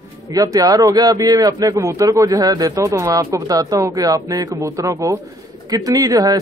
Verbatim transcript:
या तैयार हो गया। अभी ये मैं अपने कबूतर को जो है देता हूँ, तो मैं आपको बताता हूँ कि आपने कबूतरों को कितनी जो है